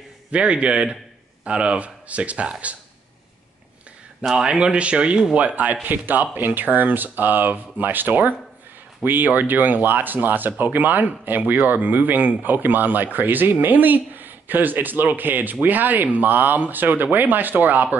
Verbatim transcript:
very good out of six packs. Now I'm going to show you what I picked up in terms of my store. We are doing lots and lots of Pokemon, and we are moving Pokemon like crazy, mainly because it's little kids. We had a mom, so the way my store operates